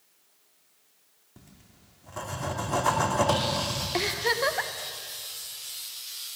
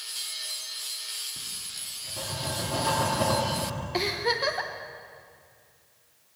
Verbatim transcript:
(no speech)